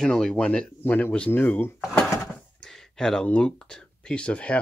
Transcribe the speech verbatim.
Originally, when it when it was new, had a looped piece of half